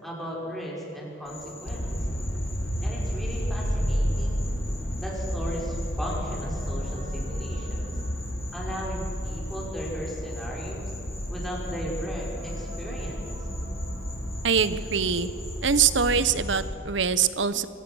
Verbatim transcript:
about risk and consequence. And it's really fascinating that stories function as social simulations, allowing people to rehearse scenarios without direct experience. I agree. And stories about risk also